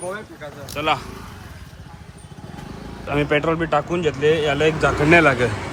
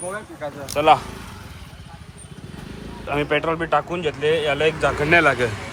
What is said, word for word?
चला आम्ही पेट्रोल बी टाकून घेतले. याला एक झाकण नाही लागेल.